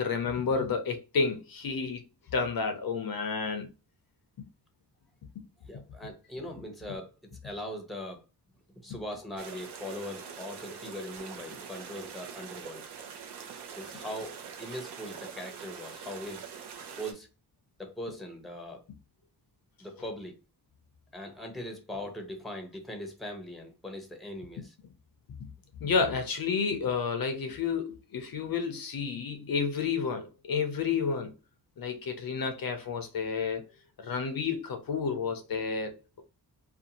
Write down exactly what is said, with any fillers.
Remember the acting he done that. Oh man. Yep, and you know, it's uh, it allows the Subhas Nagare, followers, powerful figure in Mumbai, to control the underworld. Means how immenseful the character was, how he holds the person, the the public, and until his power to define, defend his family and punish the enemies. Yeah, actually, uh, like if you if you will see everyone, everyone, like Katrina Kaif was there, Ranbir Kapoor was there,